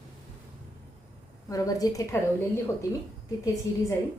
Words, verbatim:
बरोबर जिथे ठरवलेली होती मी तिथेच ही डिझाईन